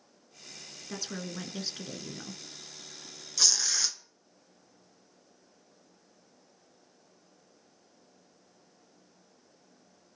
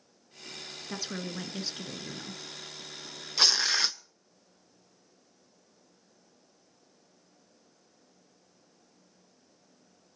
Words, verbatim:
That's where we went yesterday, you know.